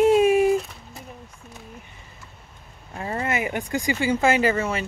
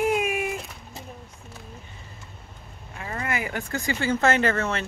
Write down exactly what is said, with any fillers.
All right, let's go see if we can find everyone.